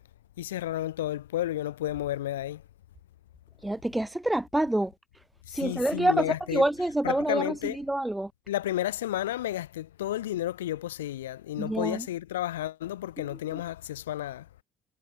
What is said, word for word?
Y cerraron todo el pueblo, yo no pude moverme de ahí. Ya te quedaste atrapado. Sin Sí, saber qué iba sí, a me pasar, porque gasté igual se desataba una guerra prácticamente civil o algo. la primera semana, me gasté todo el dinero que yo poseía y no podía Ya. seguir trabajando porque no teníamos acceso a nada.